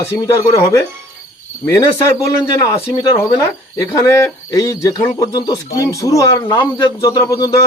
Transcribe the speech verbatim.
আশি মিটার করে হবে। মেনে সাহেব বললেন যে না আশি মিটার হবে না, এখানে এই যেখান পর্যন্ত স্কিম শুরু আর নাম যতটা পর্যন্ত